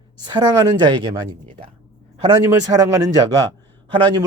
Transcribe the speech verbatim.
사랑하는 자에게만입니다. 하나님을 사랑하는 자가 하나님을